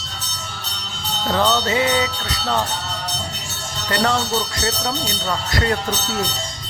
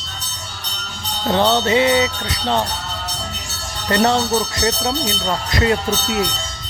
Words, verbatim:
ராதே கிருஷ்ணா. தென்னாங்கூர் க்ஷேத்திரம் இன்று அக்ஷய திருப்தியை